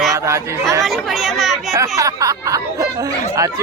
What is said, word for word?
સાચી છે.